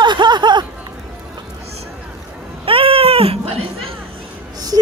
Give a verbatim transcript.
What is it?